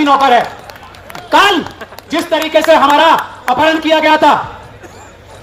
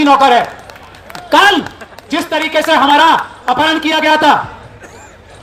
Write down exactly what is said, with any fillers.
नौकर है। कल जिस तरीके से हमारा अपहरण किया गया था,